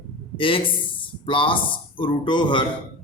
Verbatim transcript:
x plus root over